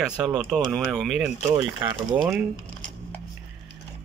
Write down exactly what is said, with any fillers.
Hacerlo todo nuevo. Miren todo el carbón.